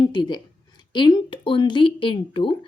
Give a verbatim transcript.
ಎಂಟಿದೆ. ಎಂಟು ಒಂದ್ಲಿ ಎಂಟು,